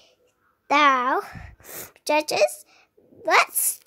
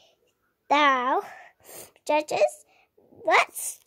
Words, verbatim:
Now, judges, let's